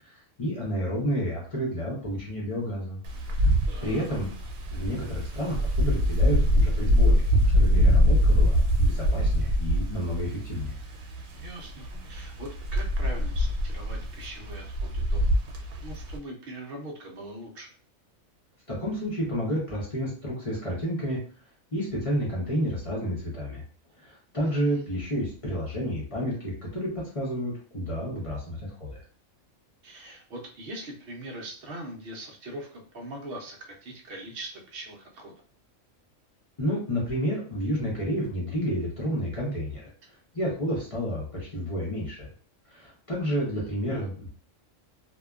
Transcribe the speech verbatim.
и анаэробные реакторы для получения биогаза. При этом в некоторых странах отходы разделяют уже при сборе, чтобы переработка была безопаснее и намного эффективнее. Ясно. Вот как правильно сортировать пищевые отходы дома? Ну, чтобы переработка была лучше. В таком случае помогают простые инструкции с картинками и специальные контейнеры с разными цветами. Также еще есть приложения и памятки, которые подсказывают, куда выбрасывать отходы. Вот есть ли примеры стран, где сортировка помогла сократить количество пищевых отходов? Ну, например, в Южной Корее внедрили электронные контейнеры, и отходов стало почти вдвое меньше. Также, для примера,